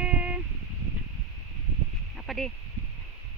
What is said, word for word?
Apa deh?